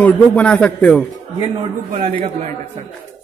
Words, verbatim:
Notebook बना सकते हो। ये नोटबुक बनाने का प्लांट है सर।